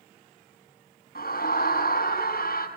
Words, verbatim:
(no speech)